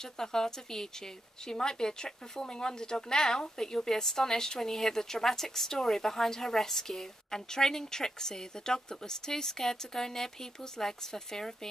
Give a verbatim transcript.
at the heart of YouTube. She might be a trick-performing wonder dog now, but you'll be astonished when you hear the dramatic story behind her rescue. And training Trixie, the dog that was too scared to go near people's legs for fear of being